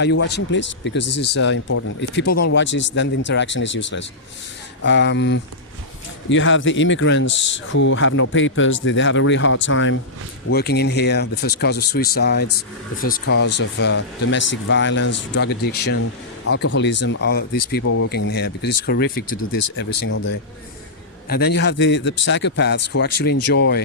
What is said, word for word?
Are you watching, please? Because this is uh, important. If people don't watch this, then the interaction is useless. Um, you have the immigrants who have no papers. They, they have a really hard time working in here. The first cause of suicides, the first cause of uh, domestic violence, drug addiction, alcoholism, all these people working in here, because it's horrific to do this every single day. And then you have the, the psychopaths who actually enjoy